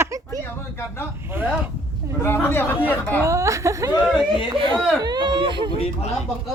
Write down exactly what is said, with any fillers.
มาเดียวมากันเนาะมาแล้วมาเดียวมาเทียนมาเออเทียนเออมาเดียวมาเทียนมาแล้วบังเอิญ